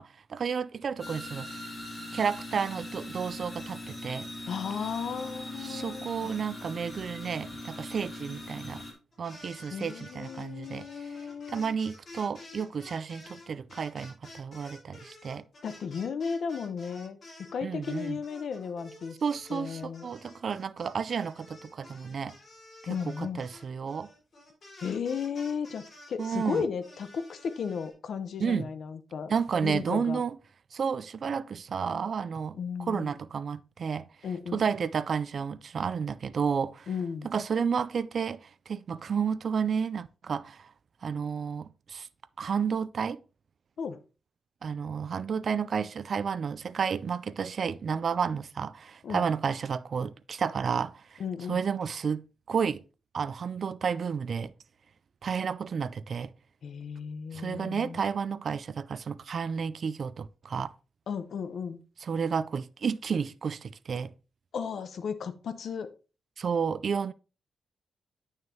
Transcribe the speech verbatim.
だから至る所にそのキャラクターの銅像が立ってて、あそこをなんか巡るね、なんか聖地みたいな、ワンピースの聖地みたいな感じで、たまに行くとよく写真撮ってる海外の方がおられたりして。だって有名だもんね。世界的に有名だよね、うんうん、ワンピース。そうそうそう。だからなんかアジアの方とかでもね、結構多かったりするよ。うんうん、えー、じゃあすごいね、うん、多国籍の感じじゃない、うん、なんか。なんかね、どんどん、そうしばらくさ、あの、うん、コロナとかもあって途絶えてた感じはもちろんあるんだけど、うん、だからそれも明けて、で、まあ、熊本がね、なんかあの半導体、うん、あの半導体の会社、台湾の世界マーケットシェアナンバーワンのさ、台湾の会社がこう来たから、うん、それでもうすっごいあの半導体ブームで大変なことになってて、それがね、台湾の会社だから、その関連企業とか、うんうんうん、それがこう一気に引っ越してきて、ああ、すごい活発。そう、いろん